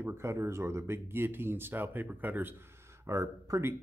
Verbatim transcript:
paper cutters or the big guillotine style paper cutters are pretty